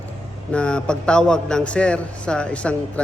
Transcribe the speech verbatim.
na pagtawag ng sir sa isang